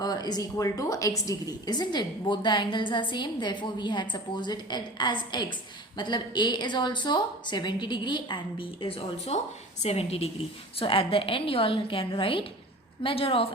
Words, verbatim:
uh, is equal to x degree, isn't it? Both the angles are same, therefore we had supposed it as x. Matlab A is also seventy degree and B is also seventy degree. So at the end you all can write measure of